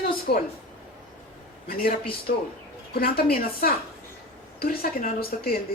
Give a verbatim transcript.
skol. Manera pistol. Kunanta menasa. Turi sa kinanos natin.